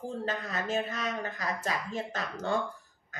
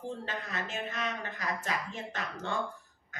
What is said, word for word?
หุ้นนะคะแนวทางนะคะจะเฮี้ยนต่ำเนาะ